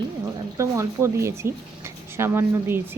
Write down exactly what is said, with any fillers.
একদম অল্প দিয়েছি, সামান্য দিয়েছি।